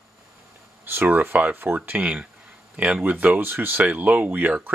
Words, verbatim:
Surah five fourteen. And with those who say, Lo, we are